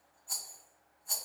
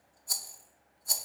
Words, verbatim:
(no speech)